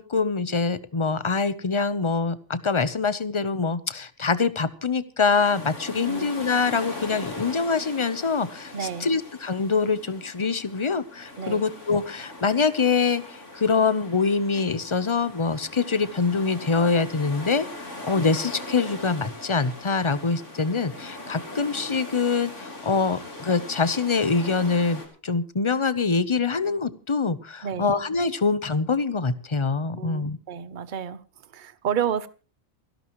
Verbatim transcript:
쪼끔 이제 뭐 아이 그냥 뭐 아까 말씀하신 대로 뭐 '다들 바쁘니까 맞추기 힘들구나.'라고 그냥 인정하시면서 네. 스트레스 강도를 좀 줄이시고요. 그리고 네. 또 만약에 그런 모임이 있어서 뭐 스케줄이 변동이 되어야 되는데 어 '내 스케줄과 맞지 않다.'라고 했을 때는 가끔씩은 어 그 자신의 의견을 좀 분명하게 얘기를 하는 것도 어 네. 하나의 좋은 방법인 것 같아요. 음 음. 네 맞아요. 어려워서